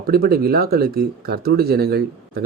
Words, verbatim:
அப்படிப்பட்ட விழாக்களுக்கு கர்த்தருடைய ஜனங்கள்